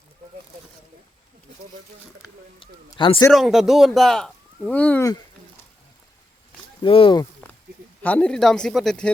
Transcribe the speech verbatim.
Hansirong ta doon ta. Hmm. No. Haniri dam sipat